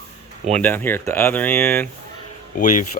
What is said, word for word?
One down here at the other end. We've